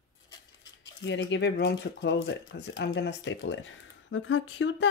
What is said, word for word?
You gotta give it room to close it because I'm gonna staple it. Look how cute that